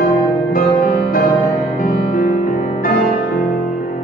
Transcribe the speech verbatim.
(no speech)